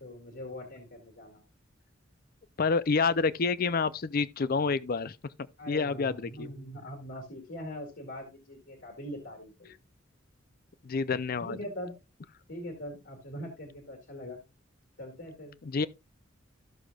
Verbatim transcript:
तो मुझे वो अटेंड करने जाना। पर याद रखिए कि मैं आपसे जीत चुका हूँ एक बार। ये अरे आप याद रखिए। हम आप नौसिखिए हैं, उसके बाद भी जीत के काबिल तारीफ है। जी ठीक धन्यवाद। है तब। ठीक है तब, आपसे बात करके तो अच्छा लगा। चलते हैं फिर। जी।